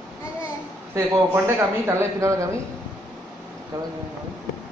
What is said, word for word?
Sí, cuando ponte Cami, Carla, espera a Cami.